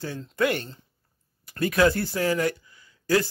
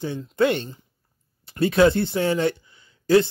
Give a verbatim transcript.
interesting thing, because he's saying that it's